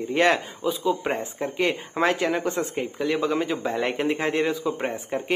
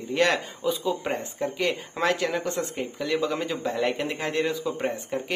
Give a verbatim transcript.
है उसको प्रेस करके हमारे चैनल को सब्सक्राइब कर लिया। बगल में जो बेल आइकन दिखाई दे रहा है उसको प्रेस करके